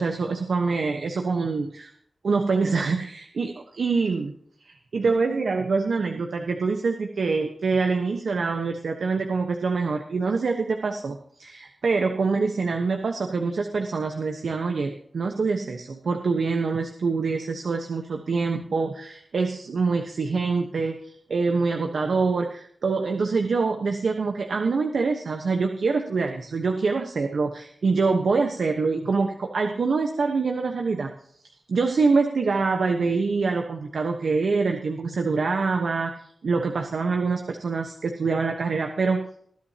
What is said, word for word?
Eso, eso para mí, eso como un, una ofensa. Y, y, y te voy a decir algo, es una anécdota, que tú dices de que, que al inicio la universidad te vende como que es lo mejor. Y no sé si a ti te pasó, pero con medicina a mí me pasó que muchas personas me decían, oye, no estudies eso, por tu bien no lo estudies, eso es mucho tiempo, es muy exigente, es muy agotador, todo. Entonces yo decía como que a mí no me interesa, o sea, yo quiero estudiar eso, yo quiero hacerlo y yo voy a hacerlo. Y como que co- al tú no estar viviendo la realidad, yo sí investigaba y veía lo complicado que era, el tiempo que se duraba, lo que pasaban algunas personas que estudiaban la carrera, pero